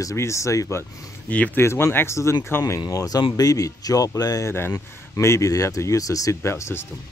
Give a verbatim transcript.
It's really safe, but if there's one accident coming or some baby drop there, then maybe they have to use the seatbelt system.